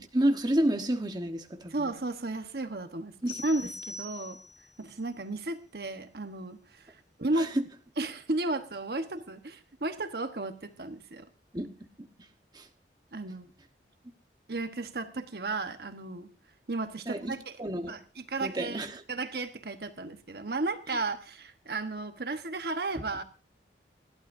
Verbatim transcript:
でもなんかそれでも安い方じゃないですか、多分。そうそうそう、安い方だと思います。なんですけど、私なんかミスって、あの、荷物、荷物をもう一つ、もう一つ多く持ってったんですよ。あの、予約した時は、あの、荷物一つだ一個け、のいくだけ、みたいな。いくだけって書いてあったんですけど、まあなんか、あの、プラスで払えば、